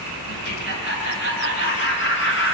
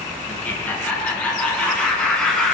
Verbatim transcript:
(no speech)